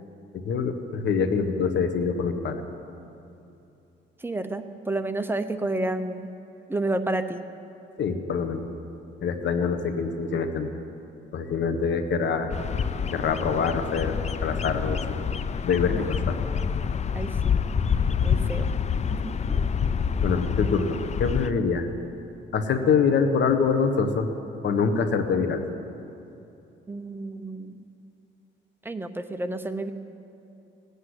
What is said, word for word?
Yo preferiría que el mundo sea decidido por mis padres. Sí, ¿verdad? Por lo menos sabes que escogerán lo mejor para ti. Sí, por lo menos. El extraño no sé qué intenciones tendrá. Posiblemente querrá, querrá probar, no sé, al azar, no sé, de ver qué pasa. Ay, sí, muy feo. Bueno, tu turno. ¿Qué preferirías? ¿Hacerte viral por algo vergonzoso o nunca hacerte viral? Mm, Ay, no, prefiero no hacerme